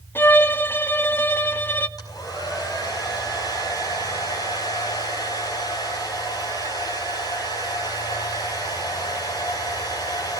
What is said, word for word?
(no speech)